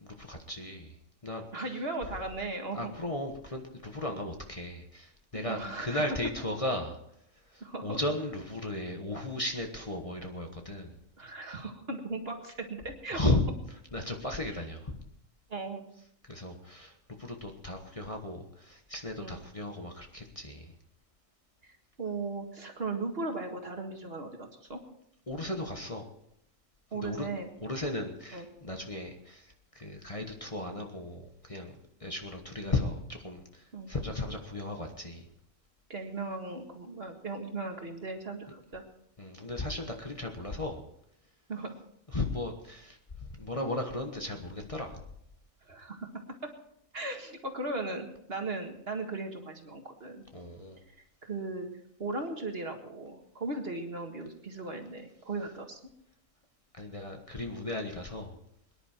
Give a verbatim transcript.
루브르 갔지. 나, 아, 유명한 다 갔네. 어. 아, 그럼, 그런, 루브르 안 가면 어떡해. 내가 그날 데이 투어가 오전 루브르에 오후 시내 투어 뭐 이런 거였거든. 너무 빡센데? 나 좀 빡세게 다녀. 어, 그래서 루브르도 다 구경하고 시내도 다 응. 구경하고 막 그렇게 했지. 어, 그럼 루브르 말고 다른 미술관 어디 갔었어? 오르세도 갔어. 근데 오르세. 오르, 오르세는 응. 나중에 그 가이드 투어 안 하고 그냥 여자친구랑 둘이 가서 조금 응. 삼장삼장 구경하고 왔지. 꽤 유명한, 거- 아, 명- 유명한 그림들 찾아줬었 음, 근데 사실 나 그림 잘 몰라서 뭐 뭐라 뭐라 그러는데 잘 모르겠더라. 어, 그러면은 나는, 나는 그림에 좀 관심이 많거든. 어, 그, 오랑주디라고, 거기도 되게 유명한 미, 미술관인데, 거기 갔다 왔어. 아니 내가 그림 문외한이라서